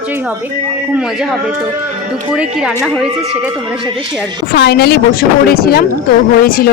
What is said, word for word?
নিশ্চয়ই হবে, খুব মজা হবে। তো দুপুরে কি রান্না হয়েছে সেটা তোমাদের সাথে শেয়ার করব। ফাইনালি বসে পড়েছিলাম, তো হয়েছিল